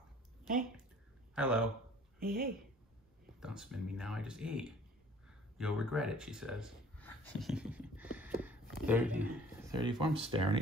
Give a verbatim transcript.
Hey. Hello. Hey, hey. Don't spin me now, I just ate. You'll regret it, she says. thirty, thirty-four, I'm staring at